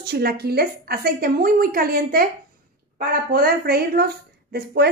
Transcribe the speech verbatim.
chilaquiles, aceite muy muy caliente para poder freírlos después.